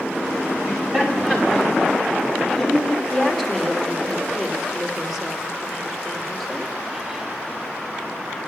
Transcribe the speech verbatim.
He actually looked incomplete with himself.